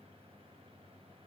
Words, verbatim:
(no speech)